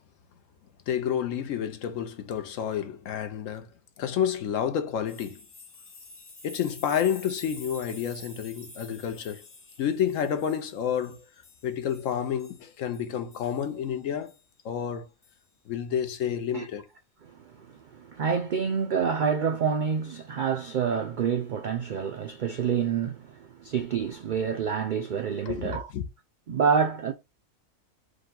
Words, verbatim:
They grow leafy vegetables without soil, and uh, customers love the quality. It's inspiring to see new ideas entering agriculture. Do you think hydroponics or vertical farming can become common in India, or will they say limited? I think uh, hydroponics has uh, great potential, especially in cities where land is very limited. But uh,